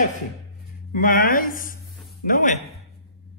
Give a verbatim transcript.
F, mas não é.